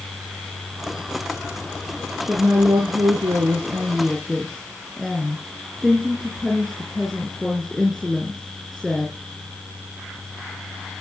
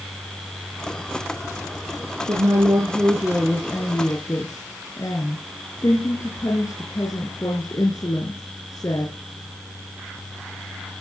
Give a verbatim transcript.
But my Lord Hadrian was angry at this, and, thinking to punish the peasant for his insolence, said,